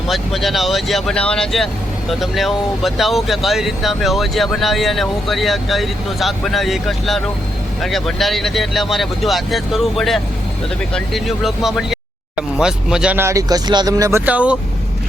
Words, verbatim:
મસ્ત મજાના અવજિયા બનાવવાના છે, તો તમને હું બતાવું કે કઈ રીતના અમે અવજિયા બનાવીએ અને હું કરીએ કઈ રીતનું શાક બનાવીએ કસલાનું, કારણ કે ભંડારી નથી એટલે અમારે બધું હાથે જ કરવું પડે. તો તમે કન્ટિન્યુ બ્લોગમાં બની મસ્ત મજાના આડી કસલા તમને બતાવું.